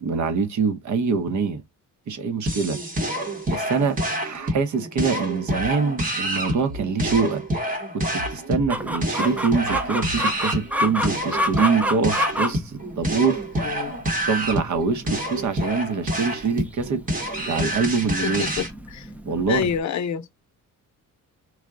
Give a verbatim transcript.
من على اليوتيوب أي أغنية، ما فيش أي مشكلة. بس أنا حاسس كده إن زمان الموضوع كان ليه شوقة، كنت بتستنى الشريط ينزل كده، تشوف الكاسيت تنزل تشتريه، تقف في وسط الطابور تفضل أحوش له فلوس عشان أنزل أشتري شريط الكاسيت بتاع الألبوم اللي نازل. والله. أيوه، أيوه.